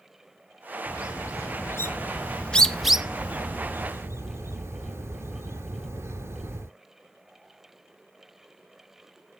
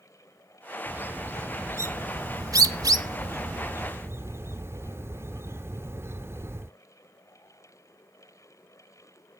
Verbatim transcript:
(no speech)